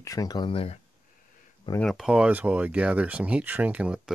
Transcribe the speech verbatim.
shrink on there. But I'm going to pause while I gather some heat shrink, and with the